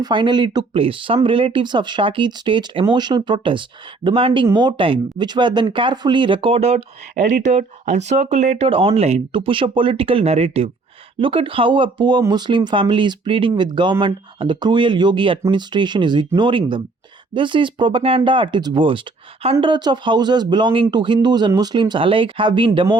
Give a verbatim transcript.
finally took place. Some relatives of Shakid staged emotional protests demanding more time, which were then carefully recorded, edited and circulated online to push a political narrative. Look at how a poor Muslim family is pleading with government and the cruel Yogi administration is ignoring them. This is propaganda at its worst. Hundreds of houses belonging to Hindus and Muslims alike have been demolished